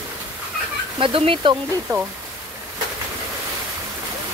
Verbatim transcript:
Madumi tong dito.